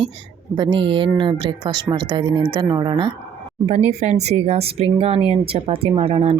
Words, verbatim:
ಬನ್ನಿ ಏನು ಬ್ರೇಕ್ಫಾಸ್ಟ್ ಮಾಡ್ತಾಯಿದ್ದೀನಿ ಅಂತ ನೋಡೋಣ. ಬನ್ನಿ ಫ್ರೆಂಡ್ಸ್, ಈಗ ಸ್ಪ್ರಿಂಗ್ ಆನಿಯನ್ ಚಪಾತಿ ಮಾಡೋಣ